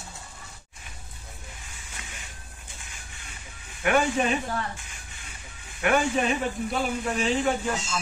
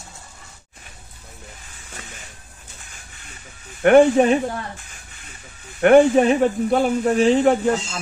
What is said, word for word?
Eh, jangan hebat. Eh, jangan hebat. Tolong kita hebat, guys.